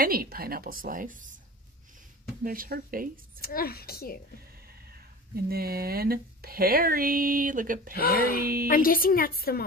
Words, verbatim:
Any pineapple slice. There's her face. Oh, cute. And then Perry. Look at Perry. I'm guessing that's the mom.